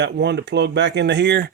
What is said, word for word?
Got one to plug back into here.